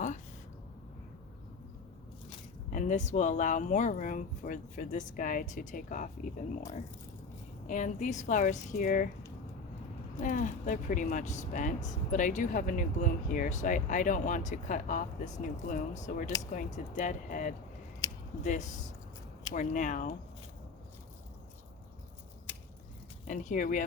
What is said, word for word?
off. And this will allow more room for, for this guy to take off even more. And these flowers here, eh, they're pretty much spent, but I do have a new bloom here, so I, I don't want to cut off this new bloom, so we're just going to deadhead this for now. And here we have